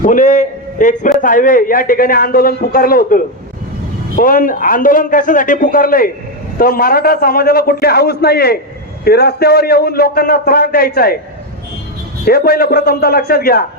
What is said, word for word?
Pune express highway या ठिकाणी आंदोलन पुकारलं होतं. पण आंदोलन कशासाठी पुकारलंय तर मराठा समाजाला कुठली हाऊस नाहीये की रस्त्यावर येऊन लोकांना त्रास द्यायचा आहे. हे पहिलं प्रथमतः लक्षात घ्या.